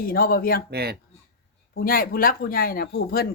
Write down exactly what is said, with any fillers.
เนาะบ่เวียงแม่นผู้ใหญ่ผู้รักผู้ใหญ่น่ะผู้เพิ่น